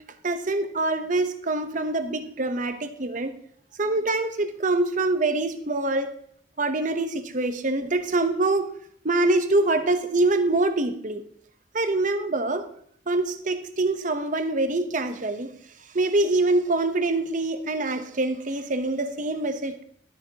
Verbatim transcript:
Doesn't always come from the big dramatic event. Sometimes it comes from very small, ordinary situation that somehow manage to hurt us even more deeply. I remember once texting someone very casually, maybe even confidently and accidentally sending the same message